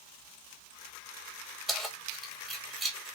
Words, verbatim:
(no speech)